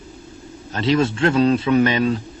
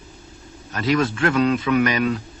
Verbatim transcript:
and he was driven from men